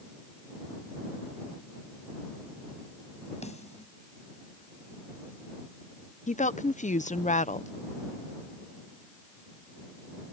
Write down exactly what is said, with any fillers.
He felt confused and rattled.